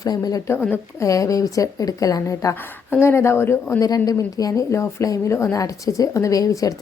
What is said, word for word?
ഫ്ലെയിമിലിട്ട് ഒന്ന് വേവിച്ച് എടുക്കലാണ് കേട്ടോ. അങ്ങനെ ഇതാ ഒരു ഒന്ന് രണ്ട് മിനിറ്റ് ഞാൻ ലോ ഫ്ലെയിമിൽ ഒന്ന് അടച്ചിട്ട് ഒന്ന് വേവിച്ചെടുത്ത്